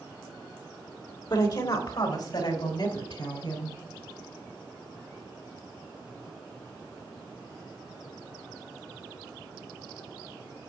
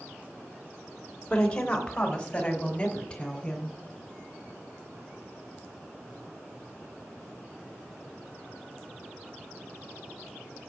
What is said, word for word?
But I cannot promise that I will never tell him.